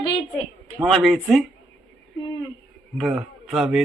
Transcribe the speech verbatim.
बेच आहे मला बेच आहे बर